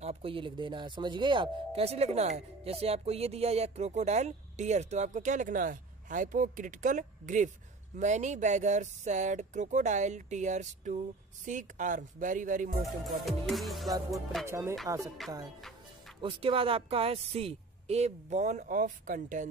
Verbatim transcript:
आपको ये लिख देना है। समझ गए आप? कैसे लिखना है? जैसे आपको ये दिया या क्रोकोडाइल टीयर्स, तो आपको क्या लिखना है? Hypocritical grief. Many beggars sad crocodile tears to seek arms. Very very most important, ये भी इस बार बोर्ड परीक्षा में आ सकता है। उसके बाद आपका है सी, ए बॉन ऑफ कंटेंट।